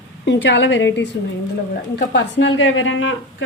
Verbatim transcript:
చాలా వెరైటీస్ ఉన్నాయి ఇందులో కూడా. ఇంకా పర్సనల్గా ఎవరైనా